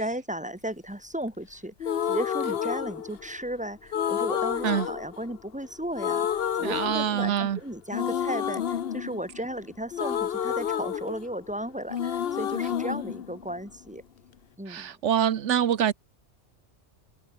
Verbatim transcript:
摘下来再给他送回去。姐姐说你摘了你就吃呗，我说我当然好呀，关键不会做呀。姐姐说那晚上给你加个菜呗，就是我摘了给他送回去，他再炒熟了给我端回来，所以就是这样的一个关系。嗯。哇，那我感